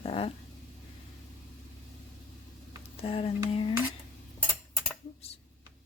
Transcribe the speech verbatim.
that. That in there. Oops.